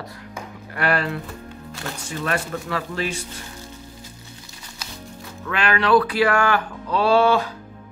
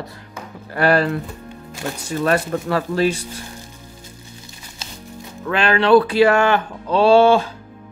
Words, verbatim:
And let's see, last but not least, rare Nokia. Oh,